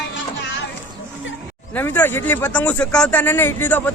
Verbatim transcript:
ને મિત્રો જેટલી પતંગો ચકાવતા ને એટલી તો